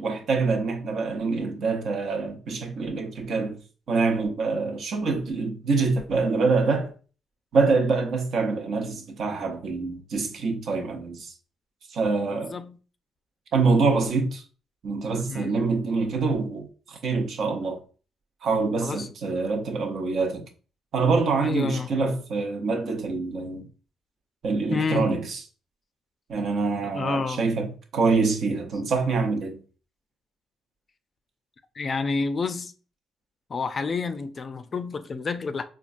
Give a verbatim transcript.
واحتاجنا إن إحنا بقى ننقل data بشكل electrical ونعمل بقى شغل الد الdigital بقى اللي بدأ ده، بدأت بقى الناس تعمل analysis بتاعها بالdiscrete time analysis. فالموضوع بالظبط. بسيط، أنت بس مم. لم الدنيا كده وخير إن شاء الله. حاول بس خلاص. ترتب أولوياتك. أنا برضو عندي ايوه مشكلة في مادة ال امم الإلكترونيكس، يعني أنا اه شايفك كويس فيها، تنصحني أعمل إيه؟ يعني بص، هو حاليا انت المفروض كنت مذاكر